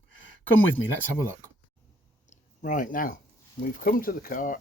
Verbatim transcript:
Come with me, let's have a look. Right, now we've come to the car